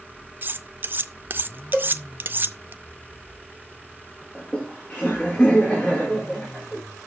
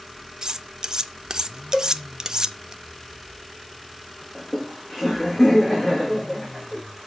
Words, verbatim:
(no speech)